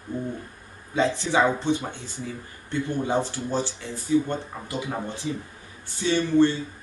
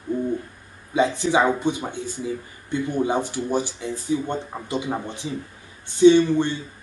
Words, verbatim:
who, like since I will put my his name, people will love to watch and see what I'm talking about him. Same way